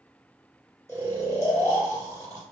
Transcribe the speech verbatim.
(no speech)